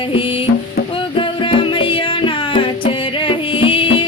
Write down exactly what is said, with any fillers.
रही।